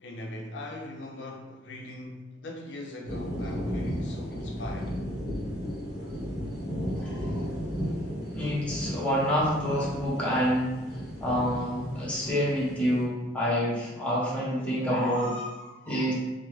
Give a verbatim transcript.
In a way, I remember reading that years ago and feeling so inspired. It's one of those books and um, stay with you. I often think about it